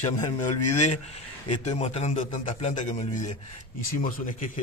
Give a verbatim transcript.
Ya me, me olvidé, estoy mostrando tantas plantas que me olvidé. Hicimos un esqueje